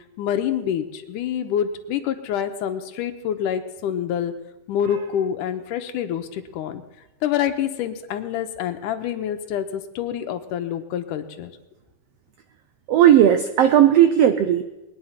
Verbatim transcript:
Marine Beach. We would we could try some street food like sundal, murukku, and freshly roasted corn. The variety seems endless, and every meal tells a story of the local culture. Oh, yes, I completely agree.